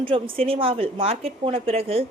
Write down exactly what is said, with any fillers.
என்றும் சினிமாவில் மார்க்கெட் போன பிறகு